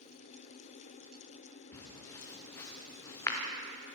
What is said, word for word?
(no speech)